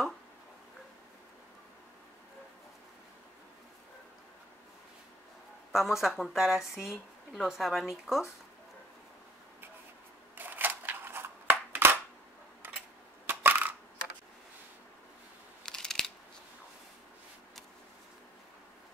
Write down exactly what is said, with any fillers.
Vamos a juntar así los abanicos.